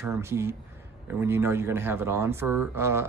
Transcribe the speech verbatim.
term heat, and when you know you're going to have it on for uh,